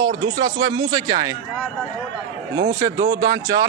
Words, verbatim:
और दूसरा सुबह मुंह से क्या है? मुंह से दो दांत, चार